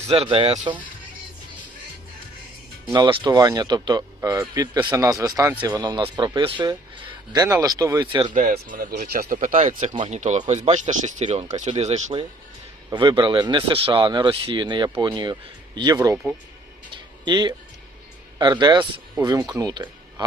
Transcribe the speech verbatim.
з ер де есом. Налаштування, тобто підписи назви станції, воно в нас прописує. Де налаштовується ер де ес? Мене дуже часто питають цих магнітолах. Ось бачите шестеренка, сюди зайшли, вибрали не США, не Росію, не Японію, Європу. І ер де ес увімкнути.